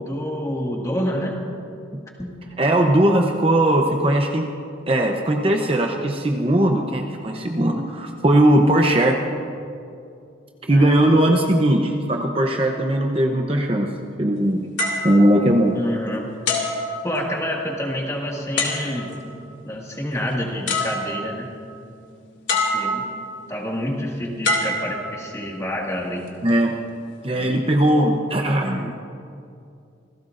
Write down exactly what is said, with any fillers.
do Doha, né? É, o Doha ficou, ficou, acho que, é, ficou em terceiro. Acho que segundo, quem ficou em segundo? Foi o Pourchaire, que ganhou no ano seguinte. Só que o Pourchaire também não teve muita chance, infelizmente. O moleque é bom. Uhum. Pô, aquela época também tava sem, sem nada de cadeira, né? E tava muito difícil de aparecer vaga ali. É, e aí ele pegou